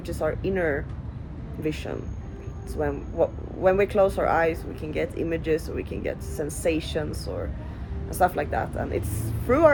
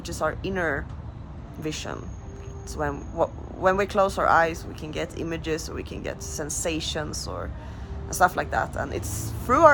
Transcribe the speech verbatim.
just our inner vision. It's when when we close our eyes, we can get images, or we can get sensations, or stuff like that, and it's through our